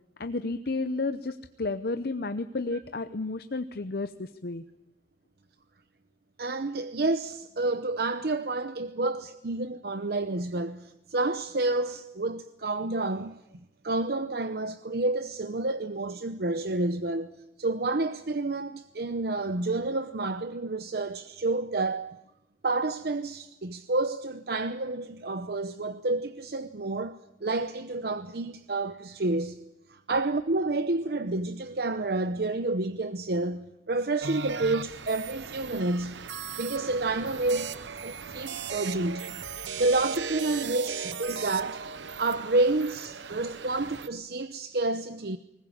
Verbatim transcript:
and the retailer just cleverly manipulate our emotional triggers this way. And yes, uh, to add to your point, it works even online as well. Flash sales with countdown, countdown timers create a similar emotional pressure as well. So one experiment in uh, Journal of Marketing Research showed that participants exposed to time limited offers were thirty percent more likely to complete a purchase. I remember waiting for a digital camera during a weekend sale, refreshing the page every few minutes because the timer made it fe- feel urgent. The logic behind this is that our brains respond to perceived scarcity